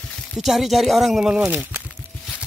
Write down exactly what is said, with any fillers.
Dicari-cari orang teman-teman ya.